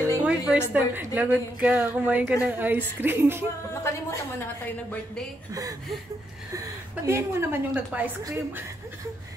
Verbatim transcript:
Uy, first time, lagot ka, kumain ka ng ice cream. Nakalimutan mo na tayo nag-birthday. Patihan mo naman yung nagpa-ice cream.